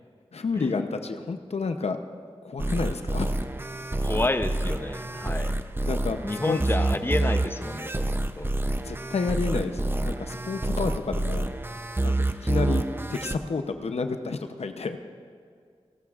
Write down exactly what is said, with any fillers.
フーリガンたち本当なんか怖くないですか？怖いですよね。はい。なんか日本じゃありえないですもんね。そう思うと絶対ありえないですよ。なんかスポーツバーとかでもなんかいきなり敵サポーターぶん殴った人とかいて。